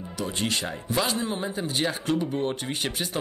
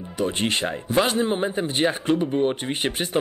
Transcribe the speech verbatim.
do dzisiaj. Ważnym momentem w dziejach klubu było oczywiście przystąpienie